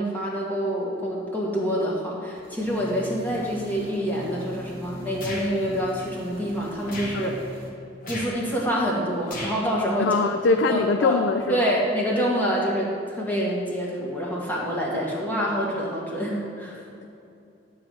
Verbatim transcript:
发的够够够多的话，其实我觉得现在这些预言的说什么哪年哪月要去什么地方，他们就是一次一次发很多，然后到时候就、哦、对看哪个中了是吧？对哪个中了就是特别人截图，然后反过来再说哇好准好准。